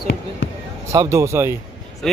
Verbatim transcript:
सब दो सौ ही।